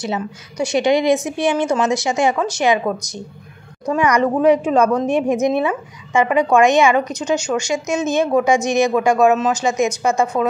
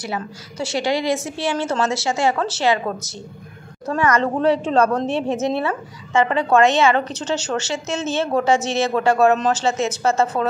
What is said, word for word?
ছিলাম, তো সেটারই রেসিপি আমি তোমাদের সাথে এখন শেয়ার করছি। প্রথমে আলুগুলো একটু লবণ দিয়ে ভেজে নিলাম, তারপরে কড়াইয়ে আরও কিছুটা সর্ষের তেল দিয়ে গোটা জিরে, গোটা গরম মশলা, তেজপাতা ফোড়ন